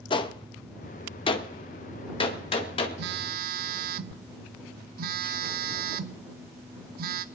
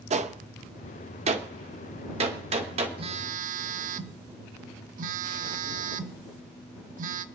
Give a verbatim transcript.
(no speech)